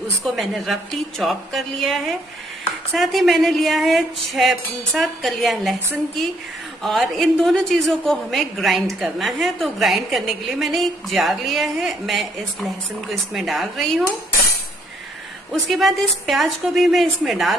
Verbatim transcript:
उसको मैंने रफली चॉप कर लिया है। साथ ही मैंने लिया है छह सात कलियां लहसुन की और इन दोनों चीजों को हमें ग्राइंड करना है। तो ग्राइंड करने के लिए मैंने एक जार लिया है, मैं इस लहसुन को इसमें डाल रही हूँ। उसके बाद इस प्याज को भी मैं इसमें डाल